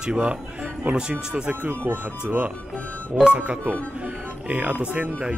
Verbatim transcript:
ちはこの新千歳空港発は大阪と、えー、あと仙台